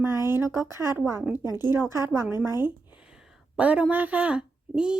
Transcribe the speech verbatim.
ไหมแล้วก็คาดหวังอย่างที่เราคาดหวังเลยไหมเปิดออกมาค่ะนี่